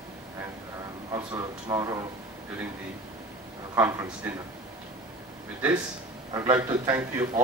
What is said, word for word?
and um, also tomorrow during the uh, conference dinner. With this, I would like to thank you all.